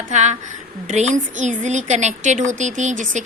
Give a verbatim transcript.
था, drains easily connected होती थी जिससे